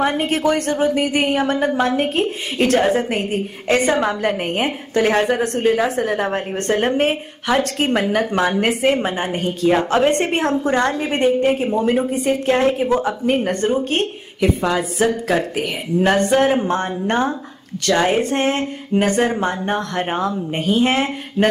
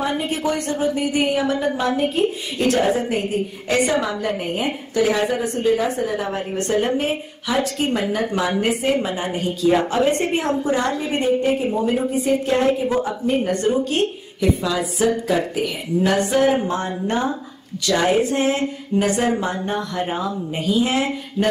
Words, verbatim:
मानने की कोई जरूरत नहीं थी या मन्नत मानने की इजाजत नहीं थी, ऐसा मामला नहीं है। तो लिहाजा रसूलुल्लाह सल्लल्लाहु अलैहि वसल्लम ने हज की मन्नत मानने से मना नहीं किया। अब ऐसे भी हम कुरान में भी देखते हैं कि मोमिनों की सिर्फ क्या है कि वो अपनी नजरों की हिफाजत करते हैं। नजर मानना जायज है, नजर मानना हराम नहीं है।